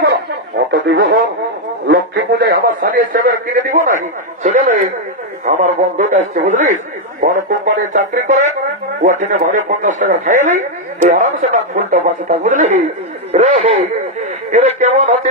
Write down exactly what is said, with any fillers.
অত দিব লক্ষ্মী পূজায় আমার সারিয়ে চেয়ার কিনে দিব নাকি সেখানে আমার বন্ধুটা এসছে বুঝলিস বড় কোম্পানির চাকরি করে ওখানে ভাড়ে পঞ্চাশ টাকা খাইলেই তুই আরামসে তার ফুলটা বাঁচে থাক বুঝলি রে এরা কেমন হচ্ছে